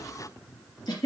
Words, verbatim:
(no speech)